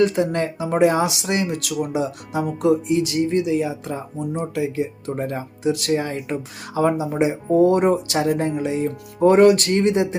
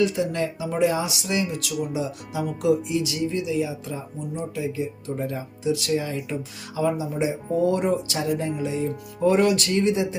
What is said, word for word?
തന്നെ നമ്മുടെ ആശ്രയം വെച്ചുകൊണ്ട് നമുക്ക് ഈ ജീവിതയാത്ര മുന്നോട്ടേക്ക് തുടരാം. തീർച്ചയായിട്ടും അവൻ നമ്മുടെ ഓരോ ചലനങ്ങളെയും ഓരോ ജീവിതത്തിൽ